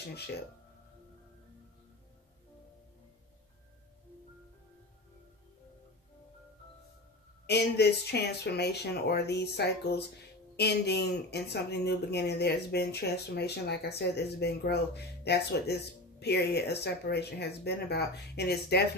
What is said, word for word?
relationship. In this transformation or these cycles ending and something new beginning, there's been transformation. Like I said, there's been growth. That's what this period of separation has been about. And it's definitely